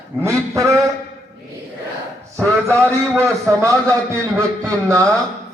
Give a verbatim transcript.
मित्र, शेजारी व समाजातील व्यक्तींना